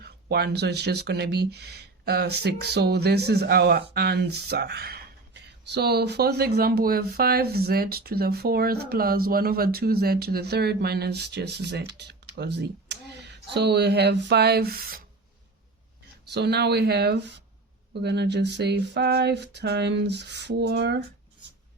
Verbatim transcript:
one, so it's just going to be uh, six. So this is our answer. So fourth example, we have five z to the fourth plus one over two z to the third minus just z or z. So we have five. So now we have, we're going to just say five times four